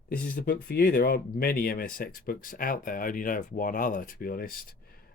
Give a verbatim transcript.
this is the book for you. There aren't many M S X books out there. I only know of one other, to be honest.